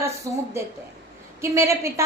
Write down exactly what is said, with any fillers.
सौंप देते हैं कि मेरे पिता